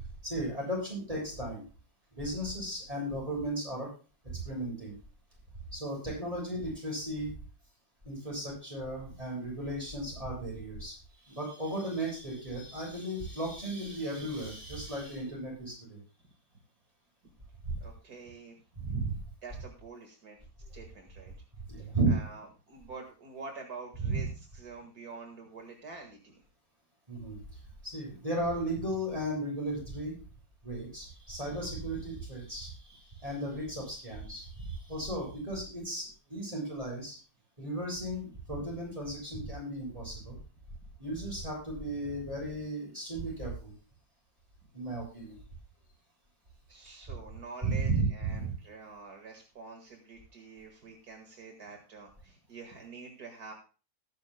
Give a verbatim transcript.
See, adoption takes time. Businesses and governments are experimenting. So, technology literacy, infrastructure, and regulations are barriers. But over the next decade, I believe blockchain will be everywhere, just like the internet is today. Okay, that's a bold sma- statement, right? Yeah. Uh, but what about risks um, beyond volatility? Mhm. See, there are legal and regulatory risks, cybersecurity threats, and the risks of scams. Also, because it's decentralized, reversing fraudulent transaction can be impossible. Users have to be very extremely careful, in my opinion. So, knowledge and uh, responsibility, if we can say that uh, you ha- need to have